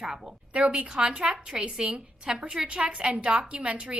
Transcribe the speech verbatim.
travel. There will be contact tracing, temperature checks, and documentary